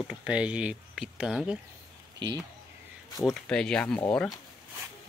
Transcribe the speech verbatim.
Outro pé de pitanga aqui, outro pé de amora.